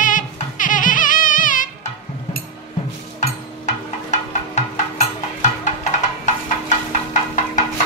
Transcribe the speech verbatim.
(no speech)